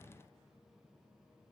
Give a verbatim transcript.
(no speech)